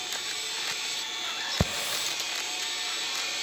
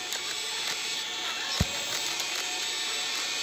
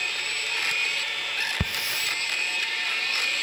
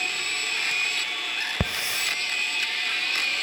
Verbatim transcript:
(no speech)